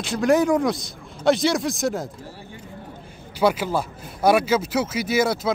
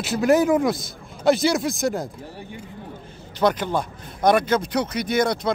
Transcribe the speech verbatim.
ملايين ونص اش داير في السنه هذا؟ تبارك الله رقبتو كي دايره.